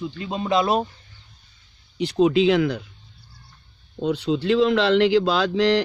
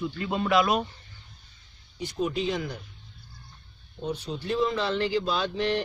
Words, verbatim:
सूतली बम डालो इस कोटी के अंदर, और सूतली बम डालने के बाद में